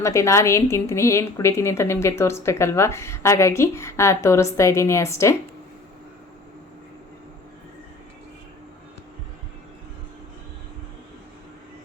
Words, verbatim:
ಮತ್ತು ನಾನು ಏನು ತಿಂತೀನಿ ಏನು ಕುಡಿತೀನಿ ಅಂತ ನಿಮಗೆ ತೋರಿಸ್ಬೇಕಲ್ವ, ಹಾಗಾಗಿ ತೋರಿಸ್ತಾ ಇದ್ದೀನಿ ಅಷ್ಟೇ.